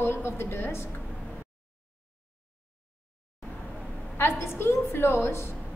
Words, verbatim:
of the disc. As the steam flows,